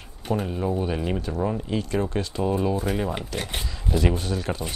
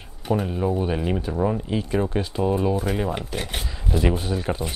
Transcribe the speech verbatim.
con el logo del Limited Run y creo que es todo lo relevante. Les digo, ese es el cartón.